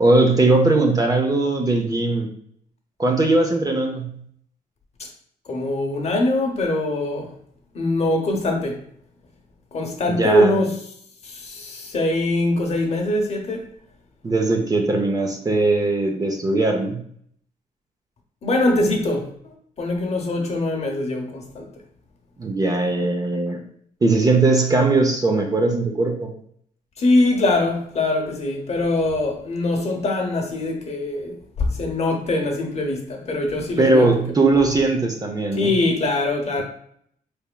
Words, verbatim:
O te iba a preguntar algo del gym. ¿Cuánto llevas entrenando? Como un año, pero no constante. Constante Ya unos cinco, seis meses, siete. desde que terminaste de estudiar, ¿no? Bueno, antesito. Ponle que unos ocho o nueve meses llevo constante. Ya, eh, ¿Y si sientes cambios o mejoras en tu cuerpo? Sí, claro, claro que sí. Pero no son tan así de que se noten a simple vista. Pero yo sí los noto. Pero tú lo sientes también, ¿no? Sí, claro, claro.